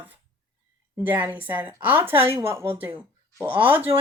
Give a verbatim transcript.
Daddy said, I'll tell you what we'll do. We'll all join